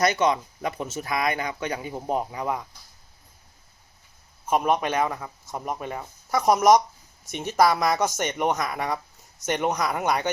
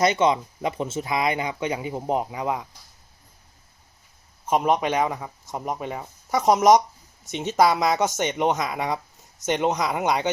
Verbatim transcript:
ใช้ก่อนแล้วผลสุดท้ายนะครับก็อย่างที่ผมบอกนะว่าคอมล็อกไปแล้วนะครับคอมล็อกไปแล้วถ้าคอมล็อกสิ่งที่ตามมาก็เศษโลหะนะครับเศษโลหะทั้งหลายก็